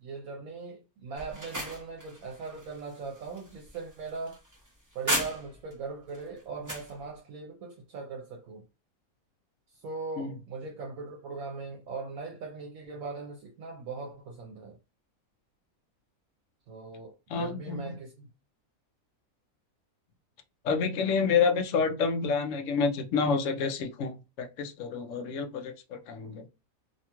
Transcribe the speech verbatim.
ये जर्नी, मैं अपने जीवन में कुछ ऐसा करना चाहता हूँ जिससे मेरा परिवार मुझ पर गर्व करे और मैं समाज के लिए भी कुछ अच्छा कर सकूँ। सो मुझे कंप्यूटर प्रोग्रामिंग और नई तकनीकी के बारे में सीखना बहुत पसंद है। तो जब भी हाँ मैं किस अभी के लिए मेरा भी शॉर्ट टर्म प्लान है कि मैं जितना हो सके सीखूं, प्रैक्टिस करूं और रियल प्रोजेक्ट्स पर काम करूं।